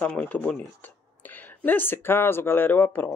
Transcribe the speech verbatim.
Tá muito bonito. Nesse caso, galera, eu aprovo.